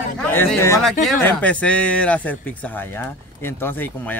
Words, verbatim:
Este, empecé a hacer pizzas allá y entonces y como allá